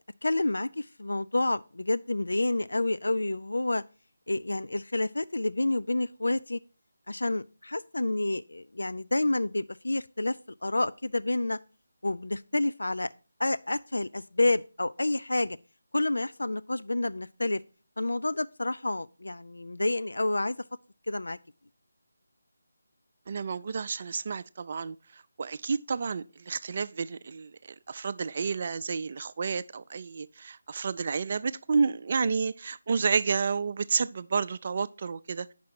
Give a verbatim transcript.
أتكلم معاكِ في موضوع بجد مضايقني أوي، أوي، وهو آآ يعني الخلافات اللي بيني وبين إخواتي، عشان حاسة إني يعني دايمًا بيبقى في اختلاف في الآراء كده بيننا، وبنختلف على أ أتفه الأسباب أو أي حاجة، كل ما يحصل نقاش بيننا بنختلف، فالموضوع ده بصراحة يعني مضايقني أوي وعايزة أفضفض كده معاكِ فيه. أنا موجودة عشان أسمعِك طبعًا، وأكيد طبعًا الاختلاف بين ال الأفراد العيلة زي الإخوات أو أي أفراد العيلة بتكون يعني مزعجة وبتسبب برضه توتر وكده،